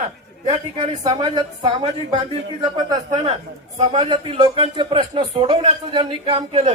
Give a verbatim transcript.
त्या ठिकाणी समाजात सामाजिक बांधिलकी जपत असताना समाजातील लोकांचे प्रश्न सोडवण्याचं ज्यांनी काम केलं